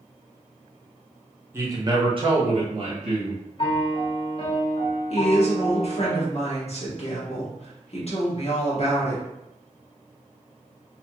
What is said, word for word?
You can never tell what it might do. He is an old friend of mine, said Gamble. He told me all about it.